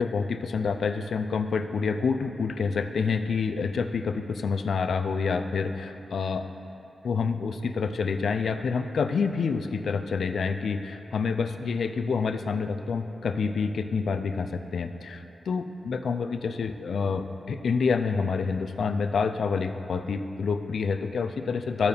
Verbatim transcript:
बहुत ही पसंद आता है, जिसे हम कम्फर्ट फूड या गो टू फूड कह सकते हैं कि जब भी कभी कुछ समझ ना आ रहा हो या फिर अ, वो हम उसकी तरफ चले जाएँ या फिर हम कभी भी उसकी तरफ चले जाएँ कि हमें बस ये है कि वो हमारे सामने रख दो, हम कभी भी कितनी बार भी खा सकते हैं। तो मैं कहूँगा कि जैसे अ, इ इंडिया में हमारे हिंदुस्तान में दाल-चावल एक बहुत ही लोकप्रिय है, तो क्या उसी तरह से दाल